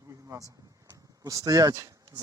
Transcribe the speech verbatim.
Другим разом. Постоять